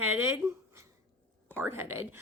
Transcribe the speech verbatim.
hard-headed, hard-headed,